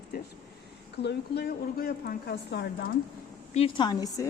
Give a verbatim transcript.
Klavikulaya orgo yapan kaslardan bir tanesi